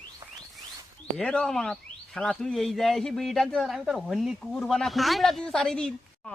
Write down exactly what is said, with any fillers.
এ রহমত শালা তুই এই যায় এসে বিড়ি টানতে আমি তোর হন্নি কুকুর বানা খুঁজে বেড়াচ্ছিস চারিদিন